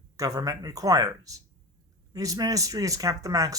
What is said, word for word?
government requires. These ministries kept the maximum